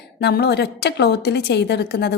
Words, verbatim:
നമ്മൾ ഒരൊറ്റ ക്ലോത്തിൽ ചെയ്തെടുക്കുന്നത്